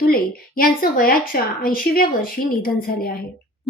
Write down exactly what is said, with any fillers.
तुले यांचं वयाच्या ऐंशीव्या वर्षी निधन झाले आहे.